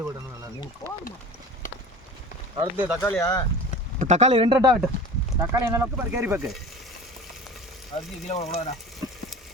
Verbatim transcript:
அடுத்து தக்காளியா? தக்காளி ரெண்டு ரெண்டா வெட்டு. தக்காளி என்ன கேரி பாக்கு அது இதில் விடாதா?